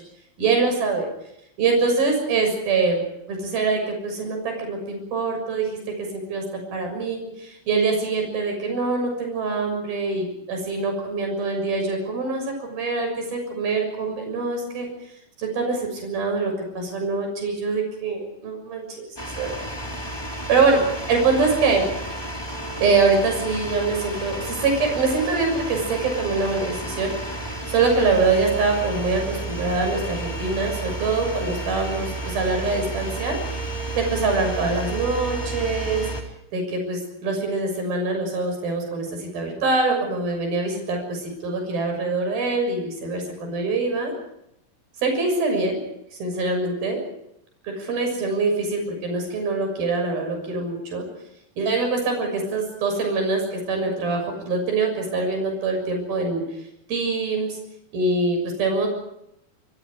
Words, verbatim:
Y él lo sabe. Y entonces, este, entonces era de que pues se nota que no te importo, dijiste que siempre iba a estar para mí. Y al día siguiente de que no, no tengo hambre y así no comían todo el día. Y yo, ¿cómo no vas a comer? Antes de comer, come. No, es que estoy tan decepcionado de lo que pasó anoche. Y yo de que, no manches, o sea. Pero bueno, el punto es que eh, ahorita sí yo me siento, o sea, sé que, me siento bien porque sé que tomé una buena decisión. Solo que la verdad ya estaba como muy acostumbrada a nuestra rutina, sobre todo cuando estábamos pues, a larga distancia, de pues hablar todas las noches, de que pues los fines de semana, los sábados teníamos como esta cita virtual, o cuando me venía a visitar pues sí todo giraba alrededor de él y viceversa cuando yo iba. Sé que hice bien, sinceramente, creo que fue una decisión muy difícil porque no es que no lo quiera, la verdad lo quiero mucho. Y también me cuesta porque estas dos semanas que he estado en el trabajo, pues lo he tenido que estar viendo todo el tiempo en Teams y pues tenemos